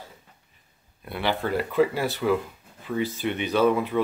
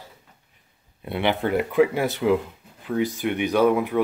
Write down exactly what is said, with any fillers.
In an effort at quickness, we'll breeze through these other ones real